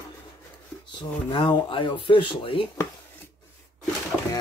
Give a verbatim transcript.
So now I officially